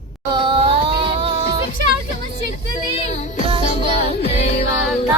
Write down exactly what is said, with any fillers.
Bizim şarkımız çıktı değil.